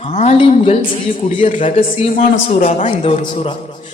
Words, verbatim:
ஆலிம்கள் செய்யக்கூடிய ரகசியமான சூறா தான் இந்த ஒரு சூறா.